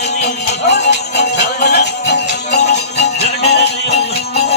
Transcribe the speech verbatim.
(no speech)